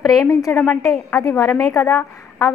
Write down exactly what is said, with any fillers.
ప్రేమించడం అంటే అది వరమే కదా.